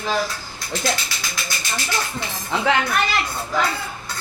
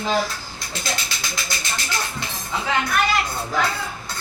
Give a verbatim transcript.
Ang